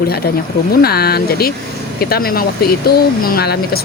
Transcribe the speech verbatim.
adanya kerumunan. Jadi kita memang waktu itu mengalami kesulitan